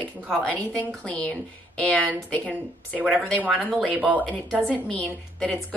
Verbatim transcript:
They can call anything clean, and they can say whatever they want on the label, and it doesn't mean that it's good